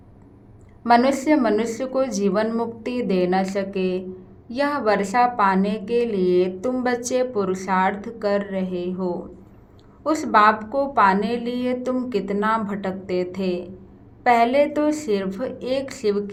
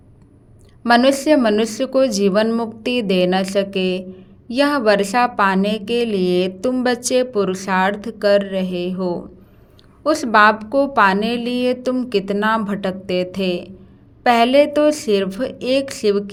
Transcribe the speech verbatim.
मनुष्य मनुष्य को जीवन मुक्ति दे न सके, यह वर्षा पाने के लिए तुम बच्चे पुरुषार्थ कर रहे हो। उस बाप को पाने लिए तुम कितना भटकते थे। पहले तो सिर्फ एक शिव